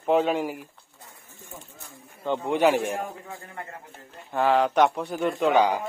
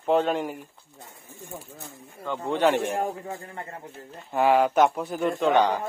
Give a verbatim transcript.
प जानी कि सब जानवे हाँ तापस दूर तोड़ा